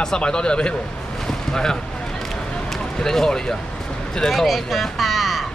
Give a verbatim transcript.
三百多你又買無？係啊，一個好你啊，一個好你啊。